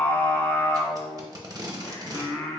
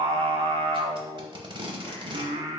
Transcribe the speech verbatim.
Wow.